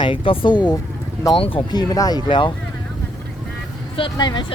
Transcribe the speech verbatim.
ไหนก็สู้น้องของพี่ไม่ได้อีกแล้วเสื้อในไหม